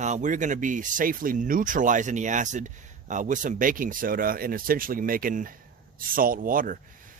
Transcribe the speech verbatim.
uh, we're going to be safely neutralizing the acid uh, with some baking soda and essentially making salt water.